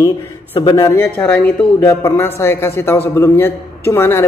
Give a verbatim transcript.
Sebenarnya cara ini tuh udah pernah saya kasih tahu sebelumnya, cuman ada